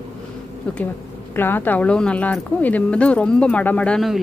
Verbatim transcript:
ஓகேவா. கிளாத் அவ்வளோ நல்லாயிருக்கும். இது வந்து ரொம்ப மடமடானும் இல்லை.